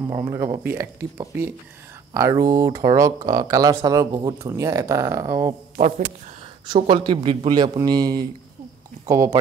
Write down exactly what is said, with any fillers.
মৰমলগা পাপি এক্টিভ পাপি আৰু ধৰক কালাৰ সালাৰ বহুত ধুনিয়া এটা পারফেক্ট শো কোয়ালিটি ব্রিড বুলি আপুনি ক'ব পাৰে